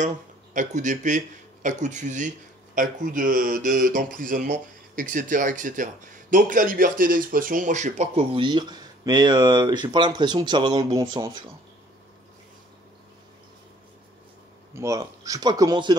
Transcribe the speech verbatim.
à coups d'épée, à coups de fusil, à coups de, de, d'emprisonnement, et cetera, et cetera. Donc la liberté d'expression, moi je sais pas quoi vous dire, mais euh, j'ai pas l'impression que ça va dans le bon sens, quoi. Voilà. Je sais pas comment c'est.